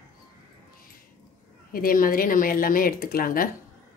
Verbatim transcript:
இதே மாதிரி நம்ம எல்லாமே எடுத்துக்கலாங்க.